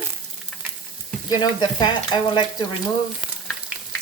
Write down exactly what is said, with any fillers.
You know, the fat I would like to remove